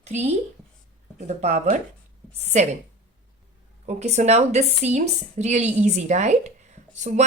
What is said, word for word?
three to the power seven. Okay, so now this seems really easy, right? So one